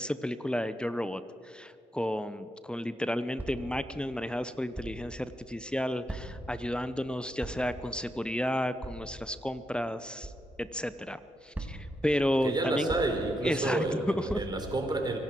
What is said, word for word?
esta película de Yo Robot, con, con literalmente máquinas manejadas por inteligencia artificial, ayudándonos ya sea con seguridad, con nuestras compras, etcétera. Pero que ya también, las hay, exacto. En, en las compras, en,